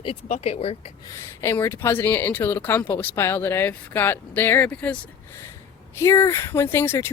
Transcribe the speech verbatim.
It's bucket work, and we're depositing it into a little compost pile that I've got there, because here, when things are too